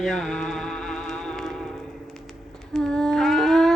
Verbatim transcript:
ยา